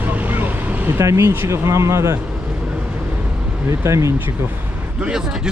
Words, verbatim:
Витаминчиков нам надо. Витаминчиков. Турецкий